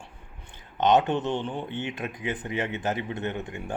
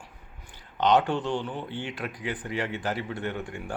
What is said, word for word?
ಆಟೋದವನು ಈ ಟ್ರಕ್ಕಿಗೆ ಸರಿಯಾಗಿ ದಾರಿ ಬಿಡದೇ ಇರೋದ್ರಿಂದ